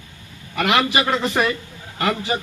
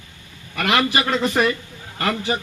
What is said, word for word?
आणि आमच्याकडे कसं आहे, आमच्या